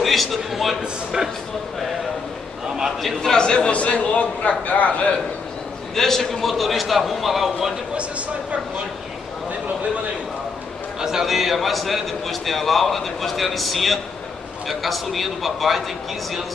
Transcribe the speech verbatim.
Lista do ônibus. Tinha que trazer vocês logo para cá, né? Deixa que o motorista arruma lá o ônibus, depois você sai para o ônibus. Não tem problema nenhum. Mas ali é a mais velha, depois tem a Laura, depois tem a Licinha, que é a caçulinha do papai, tem quinze anos.